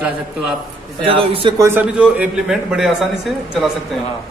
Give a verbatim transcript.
चला सकते हो आप। तो इससे कोई सा भी जो एम्प्लीमेंट बड़े आसानी से चला सकते हैं।